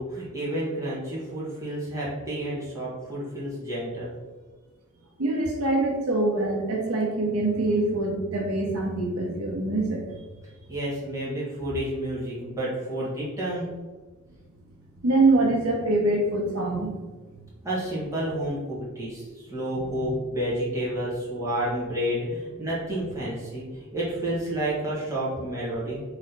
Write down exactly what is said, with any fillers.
Even crunchy food feels happy and soft food feels gentle. You describe it so well. It's like you can feel food the way some people feel music. Yes, maybe food is music, but for the tongue. Then, what is your favorite food song? A simple home cooked dish, slow cooked vegetables, warm bread, nothing fancy. It feels like a soft melody.